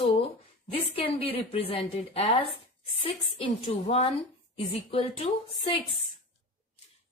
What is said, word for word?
So this can be represented as six into one is equal to six.